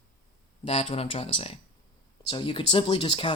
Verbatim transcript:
That's what I'm trying to say. So you could simply just cast